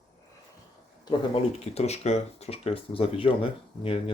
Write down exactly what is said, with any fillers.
Trochę malutki, troszkę, troszkę jestem zawiedziony. Nie, nie